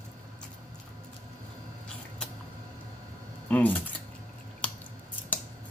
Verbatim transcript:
Mm.